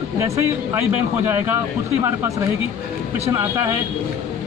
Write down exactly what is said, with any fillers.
जैसे ही आई बैंक हो जाएगा खुद ही हमारे पास रहेगी, पेशेंट आता है